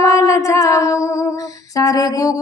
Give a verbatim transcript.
जाऊं सारे